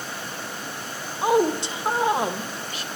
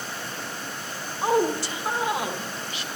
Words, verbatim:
Oh, Tom,